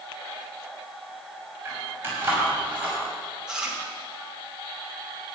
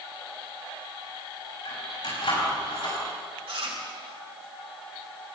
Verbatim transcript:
(no speech)